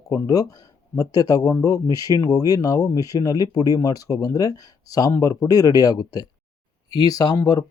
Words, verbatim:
ಕೊಂಡು ಮತ್ತೆ ತಗೊಂಡು ಮಿಷಿನ್ಗೆ ಹೋಗಿ ನಾವು ಮಿಷಿನಲ್ಲಿ ಪುಡಿ ಮಾಡಿಸ್ಕೊಬಂದರೆ ಸಾಂಬಾರು ಪುಡಿ ರೆಡಿ ಆಗುತ್ತೆ. ಈ ಸಾಂಬಾರು